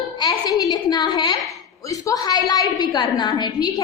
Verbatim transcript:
ऐसे ही लिखना है, इसको हाईलाइट भी करना है, ठीक है।